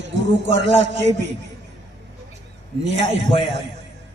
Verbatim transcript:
guru kelas C B niat ikhwan